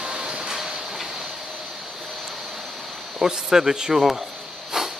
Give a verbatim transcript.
Ось це до чого